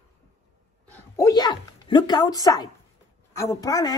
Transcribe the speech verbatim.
Oh yeah, look outside. Our planet